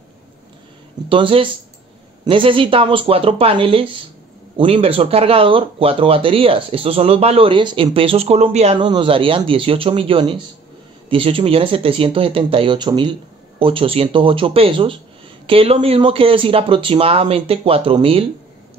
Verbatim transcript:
Entonces necesitamos cuatro paneles, un inversor cargador, cuatro baterías. Estos son los valores. En pesos colombianos nos darían dieciocho millones, dieciocho millones setecientos setenta y ocho mil ochocientos ocho pesos, que es lo mismo que decir aproximadamente cuatro mil